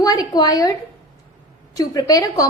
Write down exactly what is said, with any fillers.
You are required to prepare a